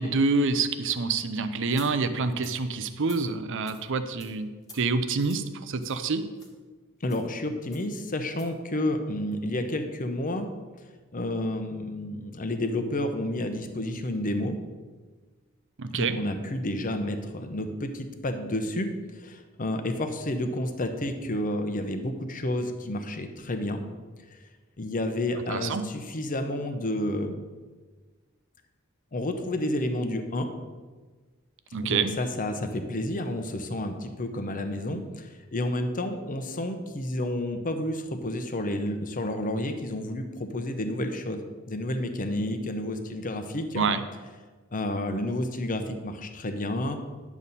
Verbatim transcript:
deux, est-ce qu'ils sont aussi bien que les un? Il y a plein de questions qui se posent. Heu, toi, tu es optimiste pour cette sortie? Alors, je suis optimiste, sachant que, mmh, il y a quelques mois, hem, les développeurs ont mis à disposition une démo. Donc on OK. a pu déjà mettre nos petites pattes dessus, heu et force est de constater qu'il y avait beaucoup de choses qui marchaient très bien. Il y avait, heu, Intéressant. suffisamment de on retrouvait des éléments du un, donc OK. ça ça ça fait plaisir, on se sent un petit peu comme à la maison et en même temps, on sent qu'ils ont pas voulu se reposer sur les l sur leurs lauriers, qu'ils ont voulu proposer des nouvelles choses, des nouvelles mécaniques, un nouveau style graphique. Ouais. Heu, le nouveau style graphique marche très bien.